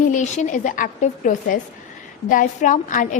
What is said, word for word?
Inhalation is an active process. Diaphragm and